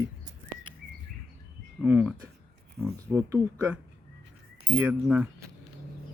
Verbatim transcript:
От. От злотувка єдна.